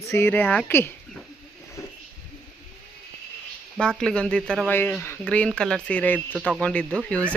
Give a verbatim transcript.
ಸೀರೆ ಹಾಕಿ ಬಾಕ್ಲಿಗೊಂದು ಈ ಥರ ವೈ ಗ್ರೀನ್ ಕಲರ್ ಸೀರೆ ಇತ್ತು ತೊಗೊಂಡಿದ್ದು ಯೂಸ್